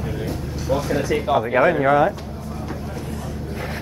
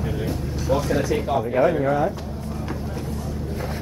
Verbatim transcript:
What can I take off? How's it going? You alright?